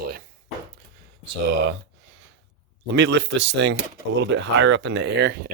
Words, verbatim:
So uh, let me lift this thing a little bit higher up in the air